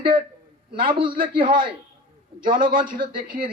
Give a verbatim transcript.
না বুঝলে কি হয়, জনগণ সেটা দেখিয়ে